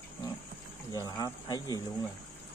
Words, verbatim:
Giờ là hết thấy gì luôn rồi.